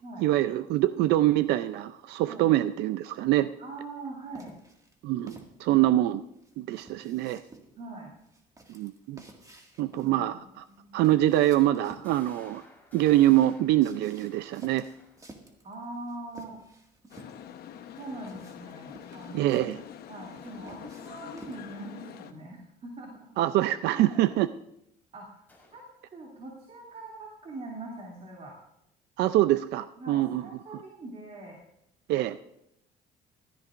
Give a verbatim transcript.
いわゆるうど、うどんみたいなソフト麺っていうんですかね。ああ、はい。うん、そんなもんでしたしね。はい。うん、とまああの時代はまだあの牛乳も瓶の牛乳でしたね。ああ、そうなんですね。ええ。あ、そうですか。あ、さっき途中からパックになりましたね、それは。あ、そうですか。うんうんうん。ええ。